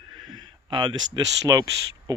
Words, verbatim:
Uh, this, this slopes